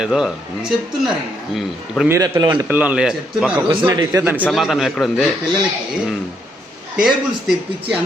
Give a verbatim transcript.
ఏదో చెప్తున్నారు. ఇప్పుడు మీరే పిలవండి పిల్లల్ని. ఒక క్వశ్చన్ అడిగితే దానికి సమాధానం ఎక్కడుంది? పిల్లలకి టేబుల్స్ తెప్పించి